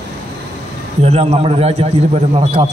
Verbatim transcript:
ഇതെല്ലാം നമ്മുടെ രാജ്യത്ത് ഇതുവരെ നടക്കാത്ത